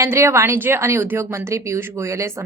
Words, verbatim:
કેન્દ્રીય વાણિજ્ય અને ઉદ્યોગ મંત્રી પિયુષ ગોયલે